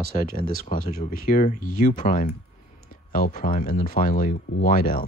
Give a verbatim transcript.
cross edge and this cross edge over here, U prime, L prime, and then finally white out.